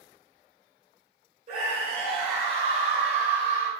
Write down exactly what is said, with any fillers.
(no speech)